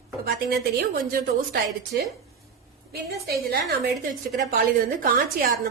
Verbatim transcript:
இப்ப பாத்தீங்கன்னா தெரியும் கொஞ்சம் டோஸ்ட் ஆயிருச்சு. இந்த ஸ்டேஜ்ல நாம எடுத்து வச்சிருக்கிற பால் இது வந்து காய்ச்சி ஆறின